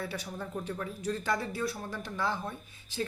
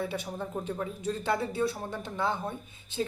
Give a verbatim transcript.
এটা সমাধান করতে পারি। যদি তাদের দিয়েও সমাধানটা না হয়, সে